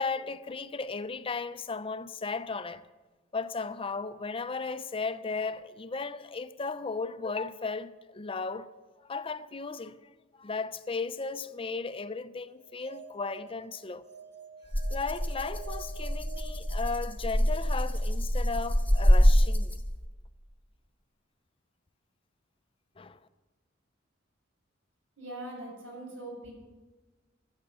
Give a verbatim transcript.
It creaked every time someone sat on it. But somehow, whenever I sat there, even if the whole world felt loud or confusing, that spaces made everything feel quiet and slow. Like life was giving me a gentle hug instead of rushing me. Yeah, that sounds so